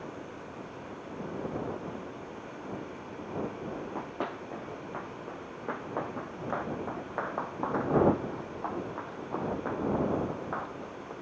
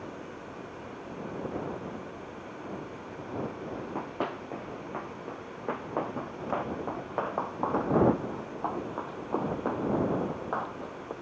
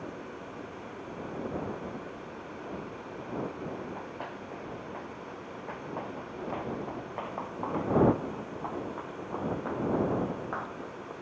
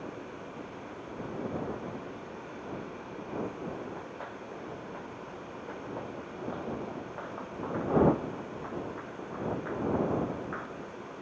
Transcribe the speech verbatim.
(no speech)